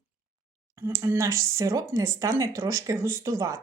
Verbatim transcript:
наш сироп не стане трошки густувати.